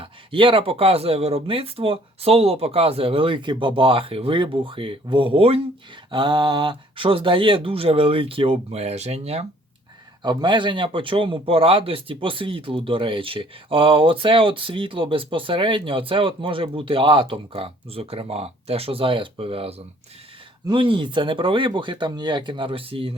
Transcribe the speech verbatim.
Єра показує виробництво, Соло показує великі бабахи, вибухи, вогонь, а, що здає дуже великі обмеження. Обмеження по чому? По радості, по світлу, до речі. Оце от світло безпосередньо, оце от може бути атомка, зокрема, те, що з АЕС пов'язано. Ну ні, це не про вибухи там ніякі на Росії.